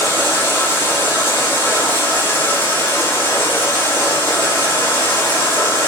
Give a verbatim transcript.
(no speech)